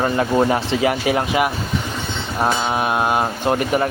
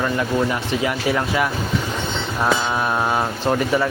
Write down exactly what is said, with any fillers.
Laguna, estudyante lang siya. Uh, solid talaga